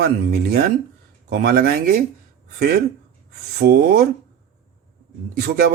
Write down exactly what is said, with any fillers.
one million, comma लगाएंगे, फिर four, इसको क्या